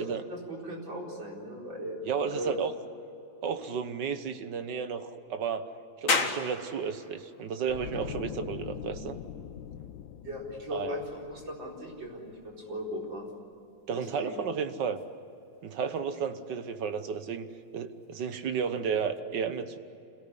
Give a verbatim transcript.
Also Der Punkt könnte auch sein, ne, weil ja, aber das ist halt also auch auch so mäßig in der Nähe noch, aber ich glaube, das ist schon wieder zu östlich. Und dasselbe habe ich mir auch schon bei Istanbul gedacht, weißt du? Ja, ich Ah, glaube ja. einfach, Russland an sich gehört nicht mehr zu Europa. Doch ein Teil davon Deswegen, auf jeden Fall. Ein Teil von Russland gehört auf jeden Fall dazu. Deswegen, äh, deswegen spielen die auch in der E M mit.